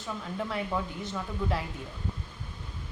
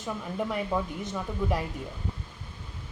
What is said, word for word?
from under my body is not a good idea.